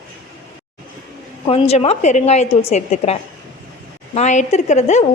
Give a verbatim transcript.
கொஞ்சமாக பெருங்காயத்தூள் சேர்த்துக்கிறேன். நான் எடுத்துருக்கிறது